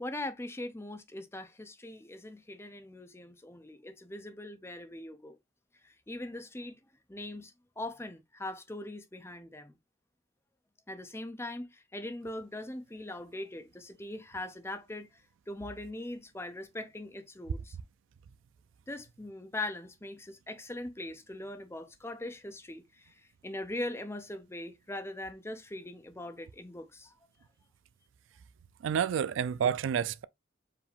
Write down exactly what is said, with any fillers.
What I appreciate most is that history isn't hidden in museums only, it's visible wherever you go. Even the street names often have stories behind them. At the same time, Edinburgh doesn't feel outdated. The city has adapted to modern needs while respecting its roots. This mm, balance makes it an excellent place to learn about Scottish history in a real immersive way rather than just reading about it in books. Another important aspect